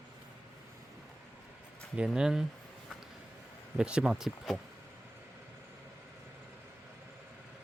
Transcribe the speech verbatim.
얘는 맥시마 티 포.